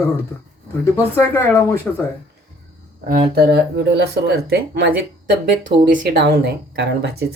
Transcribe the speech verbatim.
आवडतं थर्टी फर्स्टचा आहे का एळामोशाचा आहे? तर व्हिडिओला सुरू करते. माझी तब्येत थोडीशी डाऊन आहे कारण भाचीचं